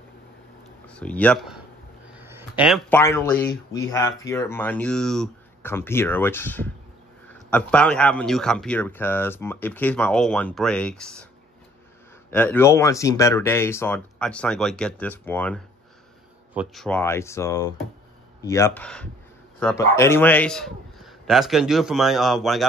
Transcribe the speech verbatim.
So, yep. And finally, we have here my new computer, which I finally have a new computer because in case my old one breaks. Uh, the old one's seen better days, so I decided to go and get this one for try. So, yep. So, but anyways, that's gonna do it for my uh, what I got.